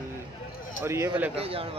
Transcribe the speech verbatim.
और ये वाले का